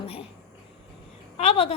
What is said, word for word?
है. हा बघा